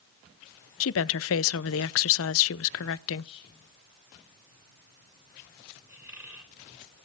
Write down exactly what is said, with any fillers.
She bent her face over the exercise she was correcting.